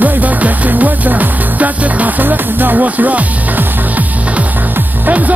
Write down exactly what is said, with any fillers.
Ravers getting wetter. That's it, now, so let me know what's wrong.